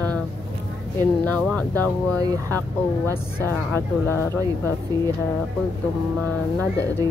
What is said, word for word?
Inna wa'dallahi haqqun was-sa'atu la raiba fiha qultum ma nadri